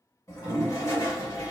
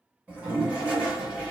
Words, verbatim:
(no speech)